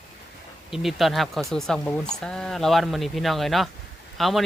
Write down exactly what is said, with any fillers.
ยินดีต้อนรับเข้าสู่ช่องบ่าวบุญซาละวันมื้อนี้พี่น้องเอ้ยเนาะเอา